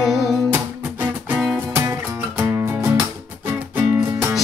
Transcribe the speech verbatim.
(no speech)